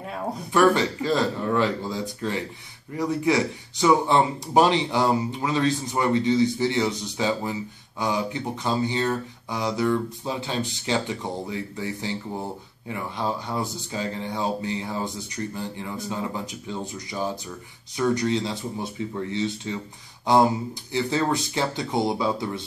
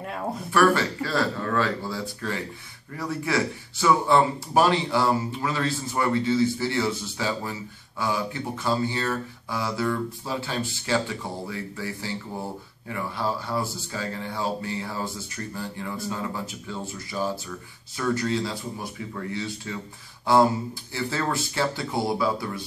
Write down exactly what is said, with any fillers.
now. Perfect. Good. All right. Well, that's great. Really good. So, um, Bonnie, um, one of the reasons why we do these videos is that when uh, people come here, uh, they're a lot of times skeptical. They they think, well, you know, how how is this guy going to help me? How is this treatment? You know, it's mm-hmm. not a bunch of pills or shots or surgery, and that's what most people are used to. Um, if they were skeptical about the results,